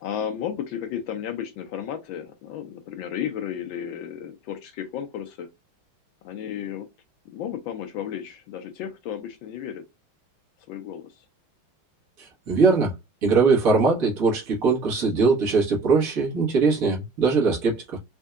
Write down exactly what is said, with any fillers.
А могут ли какие-то там необычные форматы, ну, например, игры или творческие конкурсы, они вот могут помочь вовлечь даже тех, кто обычно не верит в свой голос? Верно. Игровые форматы и творческие конкурсы делают участие проще, интереснее, даже для скептиков.